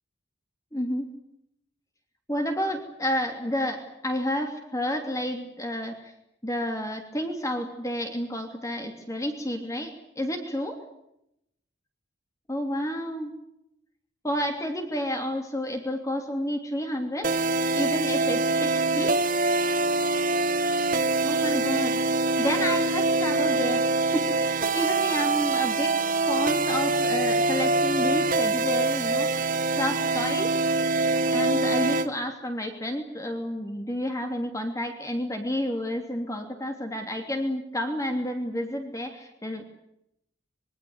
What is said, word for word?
Mm-hmm. What about uh, the? I have heard like uh, the things out there in Kolkata. It's very cheap, right? Is it true? Oh wow! For a teddy bear, also it will cost only three hundred, even if it's six feet. Oh my god! Then I must travel there. Even me, I'm a big fond of uh, collecting these teddy bear, you know, stuffed toys. And I used to ask from my friends, um, do you have any contact, anybody who is in Kolkata, so that I can come and then visit there? Then,